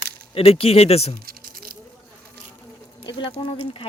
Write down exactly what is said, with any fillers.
এটা কি খাইতেছো? এগুলা কোনোদিন খাই